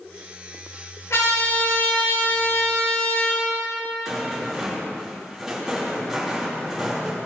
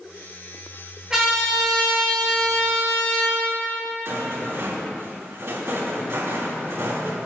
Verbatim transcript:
(no speech)